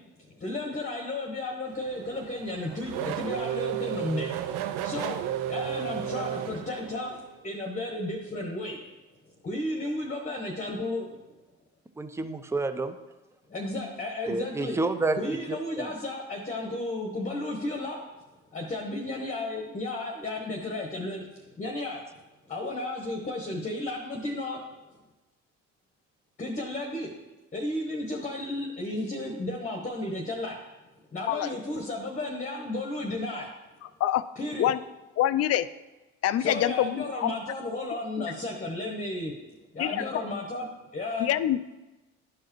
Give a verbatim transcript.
Telenker I know they are not Kenya and two so and I'm trying to protect her in a very different way. We knew we go back and can when she moves for her dog. Exactly. He showed that we know we are a can go Kubalu Fiola, a can be Yania, Yan the correct and Yania. I want to ask you a question. Chailan Matino Kitchalagi. Even to call in them are calling the Chala. Now you put some and they are going to deny. One one year. I'm just going to hold on a second. Let me.